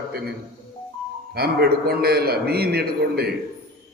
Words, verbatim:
ನೀನು. ನಾನು ಬೇಡ್ಕೊಂಡೇ ಇಲ್ಲ, ನೀನು ಹಿಡ್ಕೊಂಡೆ.